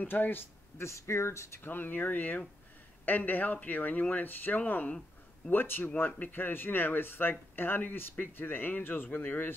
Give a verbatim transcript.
entice the spirits to come near you and to help you, and you want to show them what you want, because, you know, it's like, how do you speak to the angels when there is